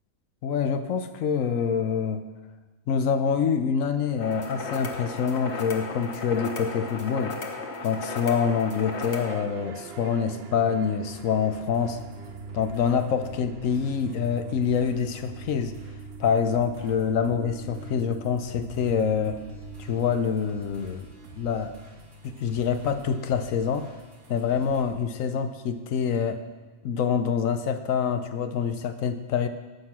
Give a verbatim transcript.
Ouais, je pense que euh, nous avons eu une année euh, assez impressionnante, euh, comme tu as dit, côté football. Donc, soit en Angleterre, euh, soit en Espagne, soit en France. Donc, dans n'importe quel pays, euh, il y a eu des surprises. Par exemple, euh, la mauvaise surprise, je pense, c'était, euh, tu vois, le, la, je dirais pas toute la saison, mais vraiment une saison qui était euh, dans, dans un certain, tu vois, dans une certaine période